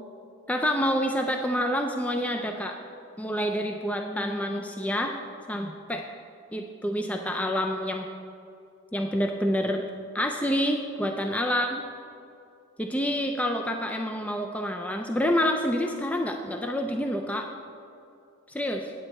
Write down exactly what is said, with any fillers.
Kakak mau wisata ke Malang semuanya ada Kak, mulai dari buatan manusia sampai itu wisata alam yang yang benar-benar asli, buatan alam. Jadi kalau kakak emang mau ke Malang, sebenarnya Malang sendiri sekarang nggak nggak terlalu dingin loh Kak, serius.